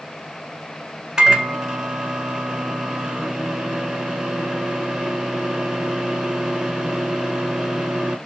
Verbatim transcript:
(no speech)